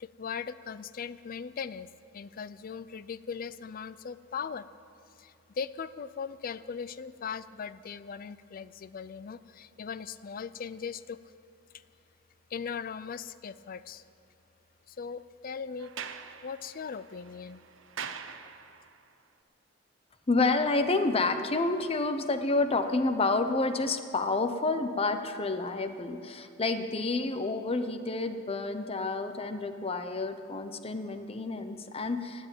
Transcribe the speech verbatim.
required constant maintenance, and consumed ridiculous amounts of power. They could perform calculation fast, but they weren't flexible, you know. Even small changes took enormous efforts. So tell me, what's your opinion? Well, I think vacuum tubes that you were talking about were just powerful but reliable. Like they overheated, burnt out, and required constant maintenance. And